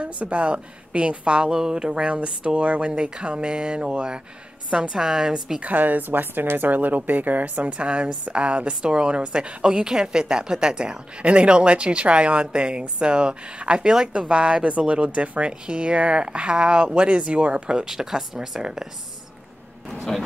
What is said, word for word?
about being followed around the store when they come in, or sometimes because Westerners are a little bigger, sometimes uh, the store owner will say, oh, you can't fit that, put that down. And they don't let you try on things. So I feel like the vibe is a little different here. How, what is your approach to customer service? So